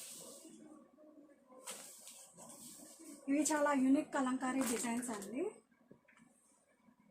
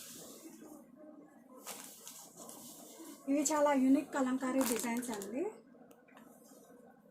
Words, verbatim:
ఇవి చాలా unique Kalamkari designs అండి.